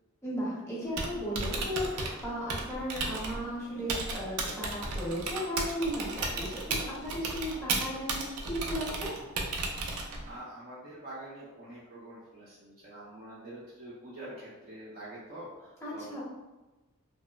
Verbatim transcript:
বাহ! এই যে আপনি বললেন যে আ আপনার মা আসলে আ পাড়া করেছে রাঁধুনি একটা বিষয়। কিন্তু আপনাদের সেই বাগানে কি ফুল আছে? আ আমাদের বাগানে অনেক রকমের ফুল আছে বুঝছেন? আমাদের হচ্ছে যে ওই পূজার ক্ষেত্রে লাগে তো। তো আচ্ছা।